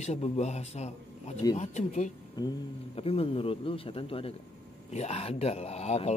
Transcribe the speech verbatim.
bisa berbahasa macam-macam, coy. Hmm. Tapi menurut lu setan tuh ada gak? Ya ada lah. Kalau